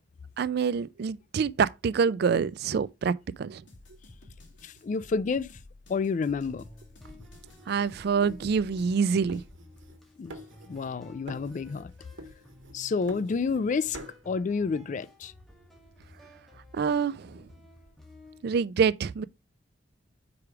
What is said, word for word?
I'm a little practical girl, so practical. You forgive or you remember? I forgive easily. Wow, you have a big heart. So, do you risk or do you regret? Uh, regret.